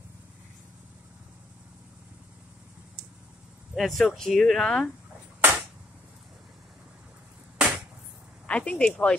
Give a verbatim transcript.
That's so cute, huh? I think they probably